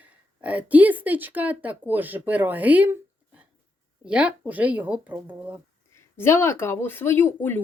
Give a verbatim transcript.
тістечка, також пироги. Я вже його пробувала. Взяла каву свою улюблену.